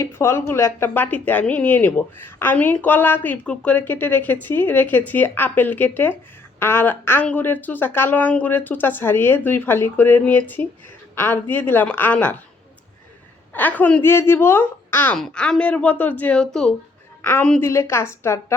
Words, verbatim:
এই ফলগুলো একটা বাটিতে আমি নিয়ে নেব। আমি কলা কিউব কিউব করে কেটে রেখেছি রেখেছি আপেল কেটে, আর আঙ্গুরের চুচা, কালো আঙ্গুরের চুচা ছাড়িয়ে দুই ফালি করে নিয়েছি, আর দিয়ে দিলাম আনার। এখন দিয়ে দিব আম। আমের বোতল, যেহেতু আম দিলে কাস্টার্ডটা